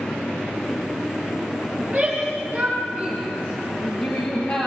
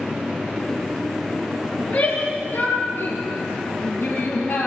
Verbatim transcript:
(no speech)